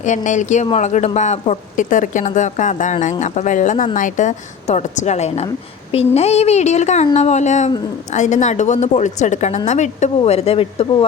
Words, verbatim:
എണ്ണയിലേക്ക് മുളകിടുമ്പോൾ പൊട്ടിത്തെറിക്കണതൊക്കെ അതാണ്. അപ്പോൾ വെള്ളം നന്നായിട്ട് തുടച്ച് കളയണം. പിന്നെ ഈ വീഡിയോയിൽ കാണുന്ന പോലെ അതിൻ്റെ നടുവൊന്ന് പൊളിച്ചെടുക്കണം. എന്നാൽ വിട്ടു പോവരുത്. വിട്ടു പോവാ